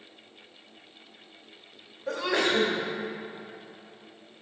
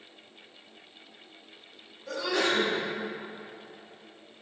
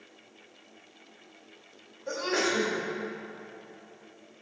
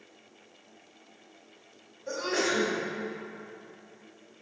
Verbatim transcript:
(no speech)